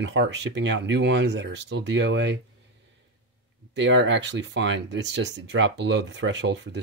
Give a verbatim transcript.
Heart shipping out new ones that are still D O A. They are actually fine. It's just it dropped below the threshold for this